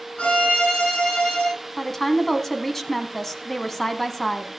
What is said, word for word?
By the time the boats had reached Memphis, they were side by side.